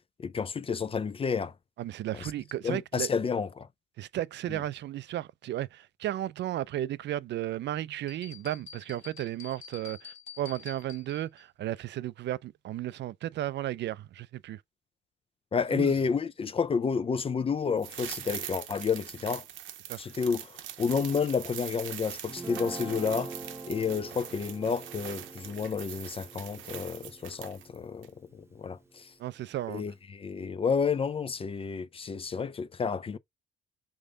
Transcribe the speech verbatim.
et puis ensuite les centrales nucléaires. Ah, mais c'est de la folie. C'est vrai que assez aberrant, quoi. C'est cette accélération de l'histoire. Ouais, quarante ans après la découverte de Marie Curie, bam, parce qu'en fait, elle est morte, euh, je crois, vingt et un vingt-deux. Elle a fait sa découverte en mille neuf cents, peut-être avant la guerre, je sais plus. Ouais, elle est, oui, je crois que grosso modo, alors je crois que c'était avec le radium, et cetera. C'était au, au lendemain de la Première Guerre mondiale. Je crois que c'était dans ces eaux-là. Et euh, je crois qu'elle est morte euh, plus ou moins dans les années cinquante, euh, soixante. Euh, voilà. Ah, c'est ça. Hein. Et, et ouais, ouais, non, non, c'est, c'est, c'est vrai que très rapide.